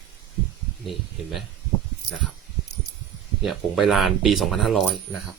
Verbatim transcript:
นี่เห็นไหมนะครับเนี่ยผงใบลานปีสองพันห้าร้อยนะครับ